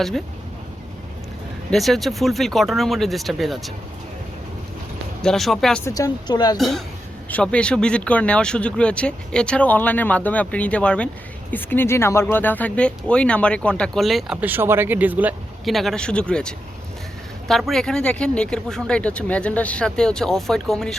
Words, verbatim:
আসবে। ড্রেসটা হচ্ছে ফুলফিল কটনের মধ্যে ড্রেসটা পেয়ে যাচ্ছে। যারা শপে আসতে চান চলে আসবেন, শপে এসেও ভিজিট করে নেওয়ার সুযোগ রয়েছে। এছাড়াও অনলাইনের মাধ্যমে আপনি নিতে পারবেন। স্ক্রিনে যে নাম্বারগুলো দেওয়া থাকবে ওই নাম্বারে কন্ট্যাক্ট করলে আপনি সবার আগে ড্রেসগুলো কেনাকাটার সুযোগ রয়েছে। তারপরে এখানে দেখেন নেকের পোর্শনটা, এটা হচ্ছে ম্যাজেন্ডার সাথে হচ্ছে অফ হোয়াইট কম্বিনেশন